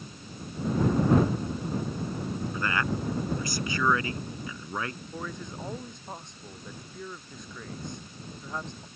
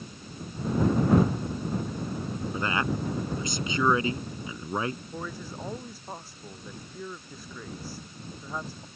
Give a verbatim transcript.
For that, for security and the right. Or it is always possible that fear of disgrace, perhaps